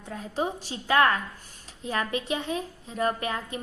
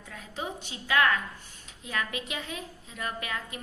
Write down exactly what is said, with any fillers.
मात्रा है तो चितार। यहाँ पे क्या है, र पे आ की